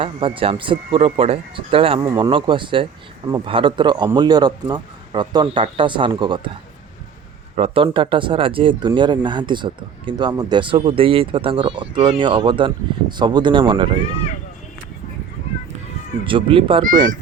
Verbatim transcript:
ବା ଜାମଶେଦପୁର ପଡ଼େ ସେତେବେଳେ ଆମ ମନକୁ ଆସିଯାଏ ଆମ ଭାରତର ଅମୂଲ୍ୟ ରତ୍ନ ରତନ ଟାଟା ସାର୍ଙ୍କ କଥା। ରତନ ଟାଟା ସାର୍ ଆଜି ଏ ଦୁନିଆରେ ନାହାନ୍ତି ସତ, କିନ୍ତୁ ଆମ ଦେଶକୁ ଦେଇଯାଇଥିବା ତାଙ୍କର ଅତୁଳନୀୟ ଅବଦାନ ସବୁଦିନେ ମନେ ରହିବ। ଜୁବଲି ପାର୍କକୁ